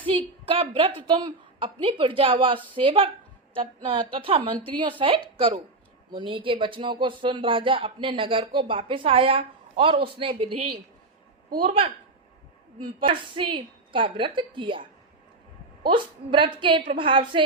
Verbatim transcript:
का व्रत तुम अपनी प्रजा व सेवक तथा मंत्रियों सहित करो। मुनि के वचनों को सुन राजा अपने नगर को वापस आया और उसने विधि पूर्वक का व्रत किया। उस व्रत के प्रभाव से